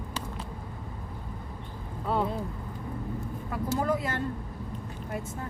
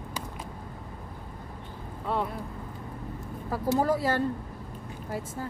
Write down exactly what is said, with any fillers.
Oh. Pag kumulo yan, bites na.